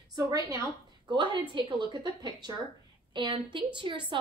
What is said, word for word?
So right now, go ahead and take a look at the picture and think to yourself,